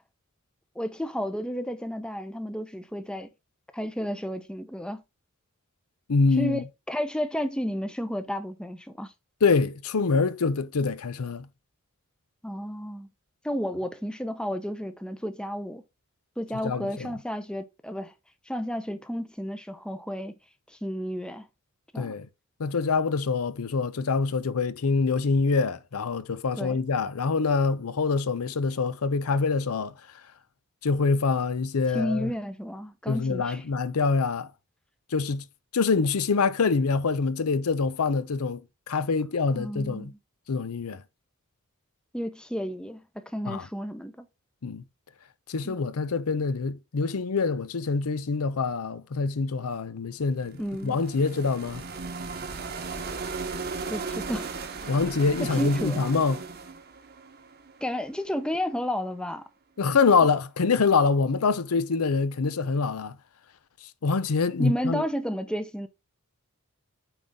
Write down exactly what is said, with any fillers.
我听好多就是在加拿大人，他们都只会在开车的时候听歌，是因嗯，为开车占据你们生活的大部分是吗？对，出门儿就得就得开车。哦，像我我平时的话，我就是可能做家务，做做家务和上家务是吧？下学呃不上下学通勤的时候会听音乐，这样对，那做家务的时候，比如说做家务的时候就会听流行音乐，然后就放松一对。下。然后呢，午后的时候没事的时候，喝杯咖啡的时候，就会放一些听音乐是吗？就是钢琴曲。蓝蓝调呀，就是就是你去星巴克里面或者什么之类这种放的这种咖啡调的这种嗯，这种音乐又惬意，来看看啊。书什么的。嗯，其实我在这边的流流行音乐，我之前追星的话，我不太清楚哈。你们现在嗯，王杰知道吗？不知道，王杰一不场游戏一场清楚。梦，感觉这首歌也很老了吧？那很老了，肯定很老了。我们当时追星的人肯定是很老了。王杰，你你们当当时怎么追星？